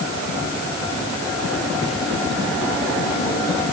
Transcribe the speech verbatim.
(no speech)